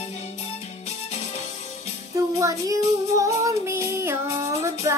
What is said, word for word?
The one you warned me all about.